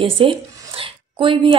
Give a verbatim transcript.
ऐसे कोई भी